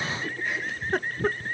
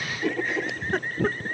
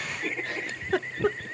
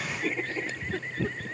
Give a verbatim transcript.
(no speech)